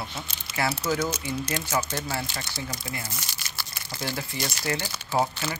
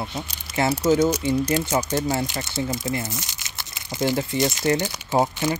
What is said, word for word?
നോക്കാം. ക്യാംകോ ഒരു Indian chocolate manufacturing കമ്പനിയാണ്. അപ്പോൾ ഇതിൻ്റെ ഫിയസ്റ്റയിൽ കോക്കനട്ട്